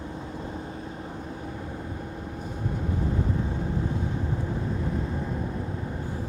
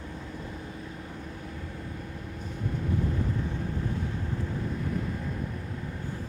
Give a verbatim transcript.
(no speech)